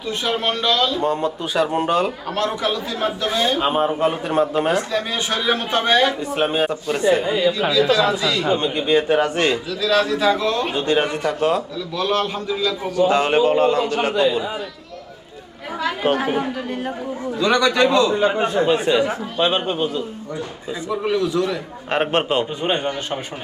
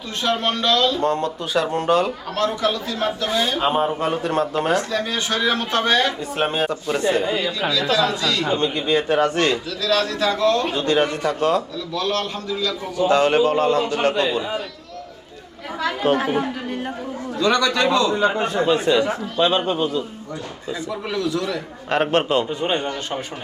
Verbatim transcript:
তুষার মণ্ডল মোহাম্মদ তুষার মণ্ডল আমার ওকালতির মাধ্যমে আমার ওকালতির মাধ্যমে ইসলামিয়া শরীয়ত মোতাবেক ইসলামিয়া তব করেছে। তুমি কি বিয়েতে রাজি? যদি রাজি থাকো যদি রাজি থাকো তাহলে বলো আলহামদুলিল্লাহ কবুল। তাহলে বলো আলহামদুলিল্লাহ কবুল। আলহামদুলিল্লাহ কবুল। জোরে কই চাইবো? কইছে কয়বার কই বুঝো? একবার বললে জোরে। আরেকবার কও। জোরে সবাই শুনে।